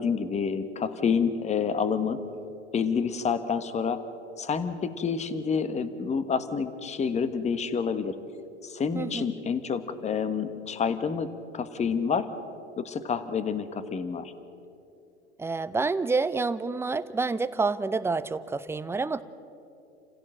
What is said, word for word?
Dediğin gibi kafein, eee, alımı belli bir saatten sonra Sen peki şimdi, eee, bu aslında kişiye göre de değişiyor olabilir. Hı Senin hı. için en çok, emm, çayda mı kafein var yoksa kahvede mi kafein var? Eee, bence, yani, bunlar bence kahvede daha çok kafein var ama